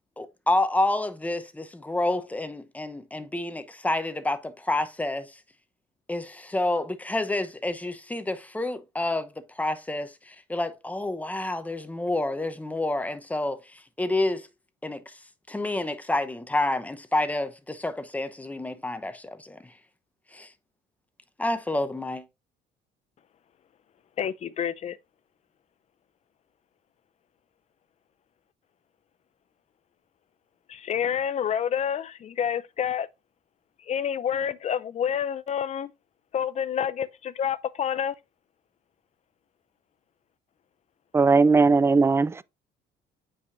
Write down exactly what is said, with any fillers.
all, all of this, this growth and, and, and being excited about the process is so, because as, as you see the fruit of the process, you're like, oh, wow, there's more, there's more. And so it is an, ex- to me, an exciting time in spite of the circumstances we may find ourselves in. I flow the mic. Thank you, Bridget. Sharon, Rhoda, you guys got any words of wisdom, golden nuggets to drop upon us? Well, amen and amen.